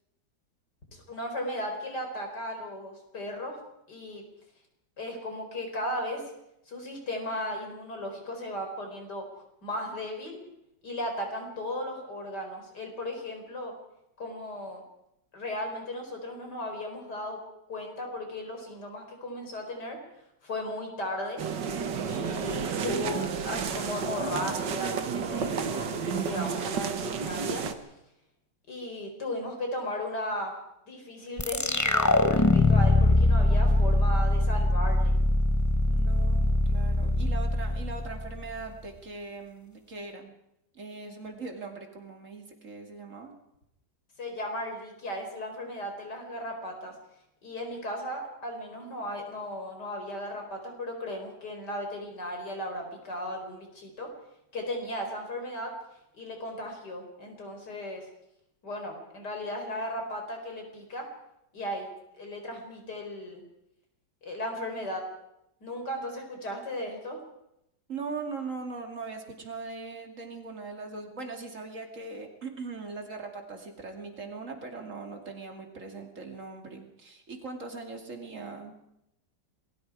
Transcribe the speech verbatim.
Es una enfermedad que le ataca a los perros y es como que cada vez su sistema inmunológico se va poniendo más débil y le atacan todos los órganos. Él, por ejemplo, como realmente nosotros no nos habíamos dado cuenta porque los síntomas que comenzó a tener fue muy tarde. Como y tuvimos que tomar una difícil decisión respecto a él porque no había forma de salvarle. No, claro. ¿Y la otra, y la otra enfermedad de qué, de qué era? Eh, se me olvidó el nombre, ¿cómo me dijiste que se llamaba? Se llama Ehrlichia, es la enfermedad de las garrapatas. Y en mi casa al menos no, hay, no, no había garrapatas, pero creemos que en la veterinaria le habrá picado algún bichito que tenía esa enfermedad y le contagió. Entonces, bueno, en realidad es la garrapata que le pica y ahí le transmite el, la enfermedad. ¿Nunca entonces escuchaste de esto? No, no, no, no, no había escuchado de, de ninguna de las dos. Bueno, sí sabía que las garrapatas sí transmiten una, pero no, no tenía muy presente el nombre. ¿Y cuántos años tenía?